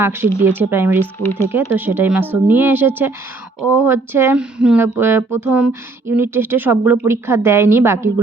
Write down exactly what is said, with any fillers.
Marksheet দিয়েছে primary school থেকে, তো সেটাই মাসুম নিয়ে এসেছে। ও হচ্ছে প্রথম ইউনিট টেস্টে সবগুলো পরীক্ষা দেয়নি, বাকিগুলো